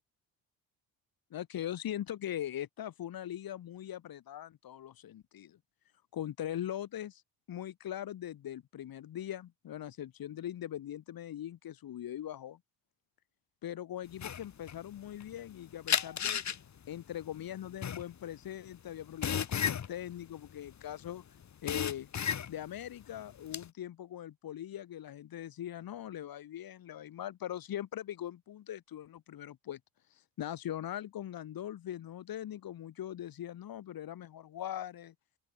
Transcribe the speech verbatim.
No, es que yo siento que esta fue una liga muy apretada en todos los sentidos, con tres lotes muy claros desde el primer día, bueno, a excepción del Independiente Medellín que subió y bajó, pero con equipos que empezaron muy bien y que a pesar de, entre comillas, no tener buen presente, había problemas con los técnicos, porque en el caso eh, de América hubo un tiempo con el Polilla que la gente decía, no, le va a ir bien, le va a ir mal, pero siempre picó en punta y estuvo en los primeros puestos. Nacional con Gandolfi, el nuevo técnico, muchos decían, no, pero era mejor Juárez,